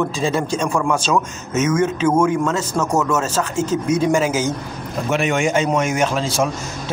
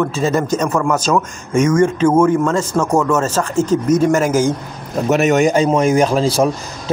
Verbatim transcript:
continuer dem ci information yu wér te wóor yi mënees na koo doore sax équipe bii di merengue yi gone yooyu ay mooy weex la ñu sol